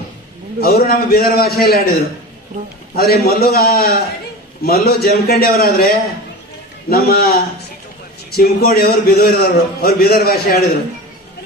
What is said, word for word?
ಅವರು ನಮ್ಮ ಬೀದರ್ ಭಾಷೆಯಲ್ಲಿ ಆಡಿದ್ರು. ಆದ್ರೆ ಮಲ್ಲುಗ ಮಲ್ಲು ಜಮಖಂಡಿ ಅವರಾದ್ರೆ ನಮ್ಮ ಚಿಮ್ಕೋಡಿ ಅವರು ಬಿದೋರಿದವರು ಅವ್ರು ಬೀದರ್ ಭಾಷೆ ಆಡಿದ್ರು.